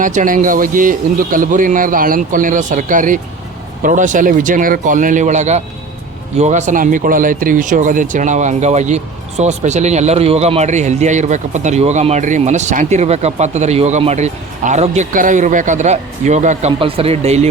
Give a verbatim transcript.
ದಿನಾಚರಣೆ ಅಂಗವಾಗಿ ಇಂದು ಕಲಬುರಗಿ ನಗರದ ಆಳಂದ್ ಕಾಲೋನಿಯ ಸರ್ಕಾರಿ ಪ್ರೌಢಶಾಲೆ ವಿಜಯನಗರ ಕಾಲೋನಿ ಒಳಗೆ ಯೋಗಾಸನ ಹಮ್ಮಿಕೊಳ್ಳಲೈತ್ರಿ. ವಿಶ್ವ ಯೋಗ ದಿನಾಚರಣೆ ಅಂಗವಾಗಿ. ಸೊ ಸ್ಪೆಷಲಿ ಎಲ್ಲರೂ ಯೋಗ ಮಾಡಿರಿ, ಹೆಲ್ದಿಯಾಗಿರ್ಬೇಕಪ್ಪ ಅಂತಂದ್ರೆ ಯೋಗ ಮಾಡಿರಿ, ಮನಸ್ಸು ಶಾಂತಿ ಇರಬೇಕಪ್ಪ ಅಂತಂದ್ರೆ ಯೋಗ ಮಾಡಿರಿ, ಆರೋಗ್ಯಕರ ಇರಬೇಕಾದ್ರೆ ಯೋಗ ಕಂಪಲ್ಸರಿ ಡೈಲಿ